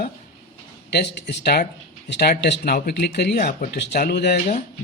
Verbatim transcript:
Test start start test now पे click करिए, आपका टेस्ट चालू हो जाएगा।